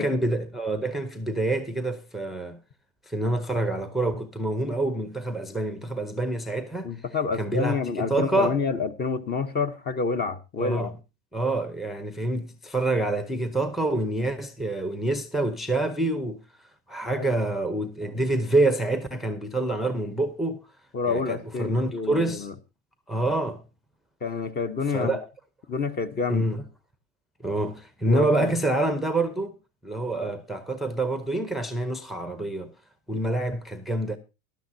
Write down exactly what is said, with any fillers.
كان بدا... آه، ده كان في بداياتي كده في في ان انا اتفرج على كوره، وكنت موهوم قوي بمنتخب اسبانيا. منتخب اسبانيا ساعتها منتخب كان بيلعب اسبانيا من تيكي تاكا. ألفين وتمانية ل ألفين واتناشر حاجه ولعه ولعه. اه اه يعني فهمت، تتفرج على تيكي تاكا وانياس آه، وانيستا وتشافي و- وحاجه، وديفيد فيا ساعتها كان بيطلع نار من بقه. يعني وراؤول كان وفرناندو اسينسيو. توريس. اه كان كانت الدنيا فلا. الدنيا كانت جامده. امم اه انما بقى كاس العالم ده برضو اللي هو آه، بتاع قطر ده برضو، يمكن عشان هي نسخه عربيه والملاعب كانت جامده.